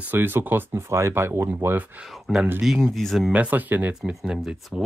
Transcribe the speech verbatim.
sowieso kostenfrei bei Odenwolf. Und dann liegen diese Messerchen jetzt mitten im D zwei.